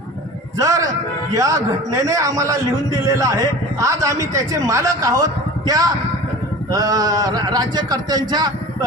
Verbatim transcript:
जर या घटनेने आम्हाला लिहून दिलेलं आहे, आज आम्ही त्याचे मालक आहोत, त्या राज्यकर्त्यांच्या